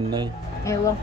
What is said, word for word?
Đây. Heo không?